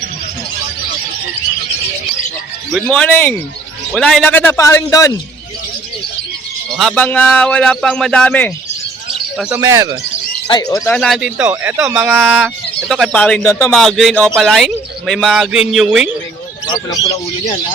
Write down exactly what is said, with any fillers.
Good morning! Unahin na kita paring Don. O, habang uh, wala pang madami customer. Ay, utahan natin to. Ito, mga, ito kay paring Don to, mga green opaline. May mga green new wing. Mga pulang-pulang ulo niyan.